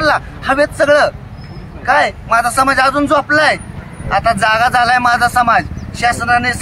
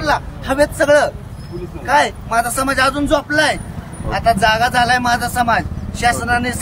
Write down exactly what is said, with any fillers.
हवेत सगळं काय. माझा समाज अजून झोपलाय. आता जागा झालाय माझा समाज. शासनाने